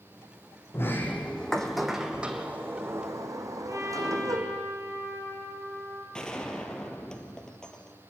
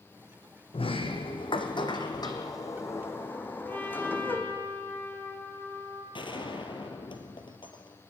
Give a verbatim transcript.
(no speech)